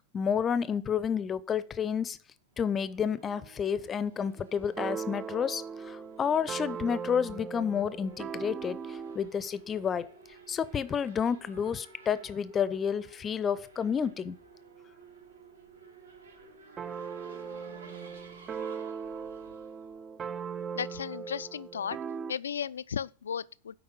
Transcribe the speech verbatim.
more on improving local trains to make them as safe and comfortable as metros? Or should metros become more integrated with the city vibe so people don't lose touch with the real feel of commuting? That's an interesting thought. Maybe a mix of both would